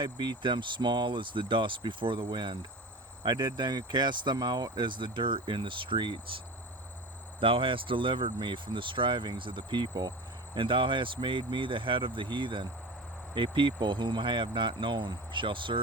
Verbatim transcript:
I beat them small as the dust before the wind. I did then cast them out as the dirt in the streets. Thou hast delivered me from the strivings of the people, and thou hast made me the head of the heathen. A people whom I have not known shall serve